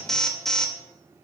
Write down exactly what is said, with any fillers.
(no speech)